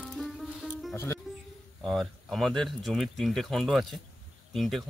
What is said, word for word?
আসলে আর আমাদের জমির তিনটে খণ্ড আছে, তিনটে